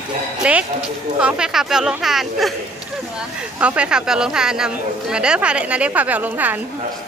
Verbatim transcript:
เล็กของแฟนคลับแปลลงทานของแฟนคลับแปลลงทานนำมาเด้อพาเด็กนาเด็กพาแปลลงทาน